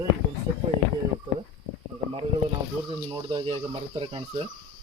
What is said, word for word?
ಇದೊಂದು ಸ್ಟೆಪ್ ಹೀಗೆ ಇರ್ತದೆ. ಮತ್ತು ಮರಗಳು ನಾವು ದೂರದಿಂದ ನೋಡಿದಾಗ ಈಗ ಮರದ ಥರ ಕಾಣಿಸ್ತದೆ.